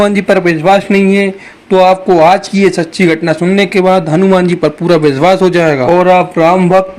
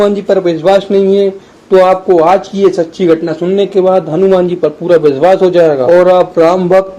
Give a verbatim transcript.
हनुमान जी पर विश्वास नहीं है तो आपको आज की ये सच्ची घटना सुनने के बाद हनुमान जी पर पूरा विश्वास हो जाएगा और आप राम भक्त